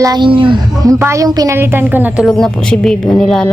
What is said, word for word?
Lahin nyo. Yung payong pinalitan ko, natulog na po si Bibi. Nilala